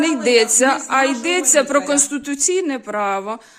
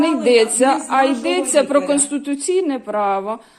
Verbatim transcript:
Не йдеться, а йдеться про конституційне право